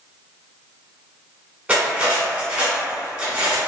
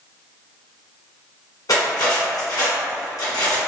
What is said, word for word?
(no speech)